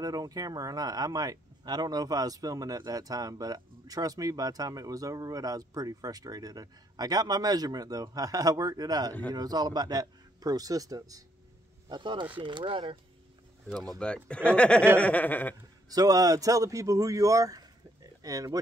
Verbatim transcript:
it on camera or not. I might. I don't know if I was filming at that time, but trust me, by the time it was over with, I was pretty frustrated. I got my measurement though. I worked it out. You know, it's all about that persistence. I thought I seen a rider. He's on my back. Oh, yeah. So uh, tell the people who you are and what